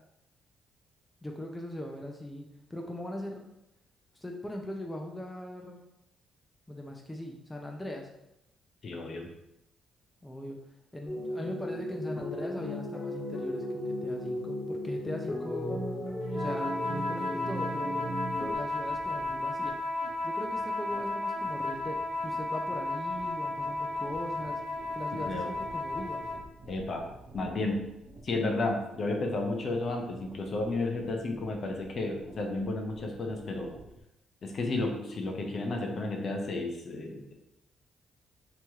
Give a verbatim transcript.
Yo creo que eso se va a ver así. Pero ¿cómo van a hacer? Usted, por ejemplo, llegó a jugar, los demás que sí, San Andreas, Sí, obvio. obvio. En- a mí me parece que en San Andreas habían hasta más interiores que en G T A cinco, porque G T A cinco, o sea, muy bonito y todo, pero, pero la ciudad es como muy vacía. Yo creo que este juego va a ser más como Red Dead, que usted va por ahí, van pasando cosas, que la ciudad se siente Pero, como viva. epa, más bien, sí, es verdad. Yo había pensado mucho eso antes. Incluso a mí el G T A cinco me parece que, o sea, es muy bueno en muchas cosas, pero es que si lo, si lo que quieren hacer con el G T A seis